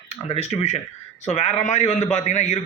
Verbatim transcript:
அந்த distribution. So வேறு மாதிரி வந்து பார்த்திங்கன்னா இருக்கும்.